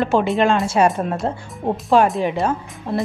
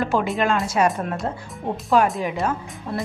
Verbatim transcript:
പൊടികളാണ് ചേർക്കുന്നത്. ഉപ്പ് ആദ്യം ഇടുക. ഒന്ന്